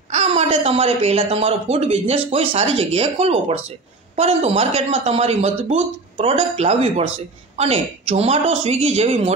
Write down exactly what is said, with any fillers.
આ માટે તમારે પહેલાં તમારો ફૂડ બિઝનેસ કોઈ સારી જગ્યાએ ખોલવો પડશે, પરંતુ માર્કેટમાં તમારી મજબૂત પ્રોડક્ટ લાવવી પડશે અને ઝોમાટો, સ્વિગી જેવી